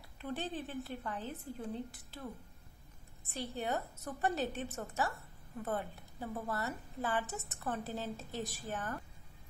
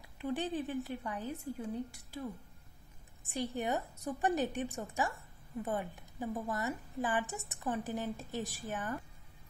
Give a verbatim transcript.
Today we will revise Unit two. See here superlatives of the world. Number one, largest continent Asia.